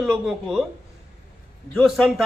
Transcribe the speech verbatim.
लोगों को जो संत